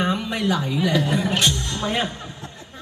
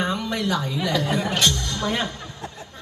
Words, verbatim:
น้ำไม่ไหลเลยทำไมอ่ะ